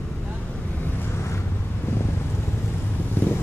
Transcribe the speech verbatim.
(no speech)